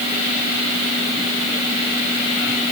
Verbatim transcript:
(no speech)